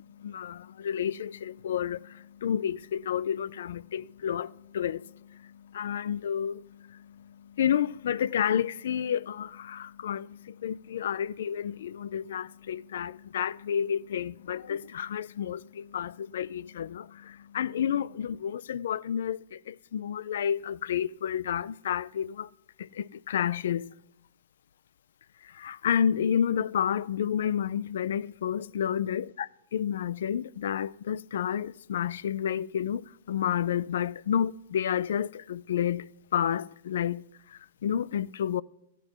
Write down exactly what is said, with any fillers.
uh, relationship for two weeks without you know dramatic plot twist. And uh, you know but the galaxy uh, consequently aren't even you know disastric that that way we think, but the stars mostly passes by each other. And you know the most important is it- it's more like a grateful dance that you know it, it crashes. And you know, the part blew my mind when I first learned it. I imagined that the star smashing like you know a marble, but no, they are just glide past like you know introvert.